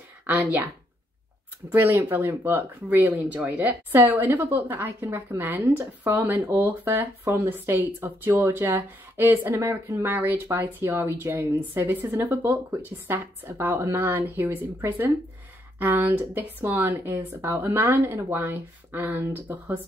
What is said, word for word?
And yeah, brilliant, brilliant book. Really enjoyed it. So another book that I can recommend from an author from the state of Georgia is An American Marriage by Tayari Jones. So this is another book which is set about a man who is in prison. And this one is about a man and a wife, and the husband